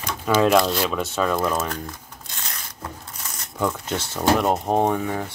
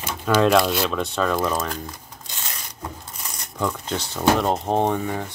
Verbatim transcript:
Alright, I was able to start a little and poke just a little hole in this.